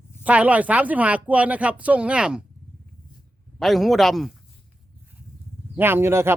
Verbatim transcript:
ถ่ายร้อยสามสิบห้ากว่านะครับทรงงามใบหูดำงามอยู่นะครับ